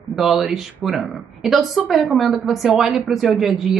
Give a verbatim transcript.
dólares por ano. Então, super recomendo que você olhe para o seu dia a dia